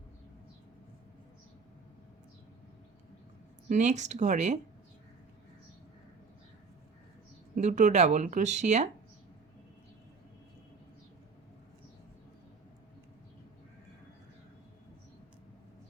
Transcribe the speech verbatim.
next ঘরে দুটো double ক্রোশিয়া,